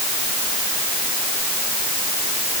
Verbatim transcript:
(no speech)